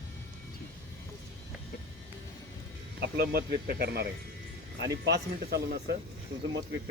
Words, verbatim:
आपलं मत व्यक्त करणार आहे आणि पाच मिनिटं चालून असं तुझं मत व्यक्त